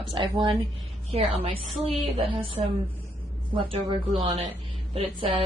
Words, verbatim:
I have one here on my sleeve that has some leftover glue on it, but it says